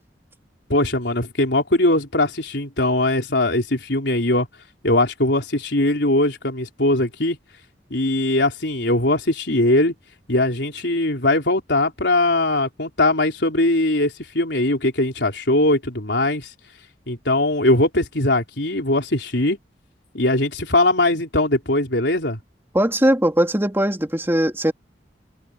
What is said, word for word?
Poxa, mano, eu fiquei mó curioso pra assistir então essa, esse filme aí, ó. Eu acho que eu vou assistir ele hoje com a minha esposa aqui. E assim, eu vou assistir ele e a gente vai voltar pra contar mais sobre esse filme aí, o que que a gente achou e tudo mais. Então, eu vou pesquisar aqui, vou assistir e a gente se fala mais então depois, beleza? Pode ser, pô, pode ser depois. Depois você, você